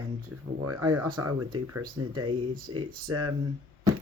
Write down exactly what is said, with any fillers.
And what I, that's what I would do personally today is it's um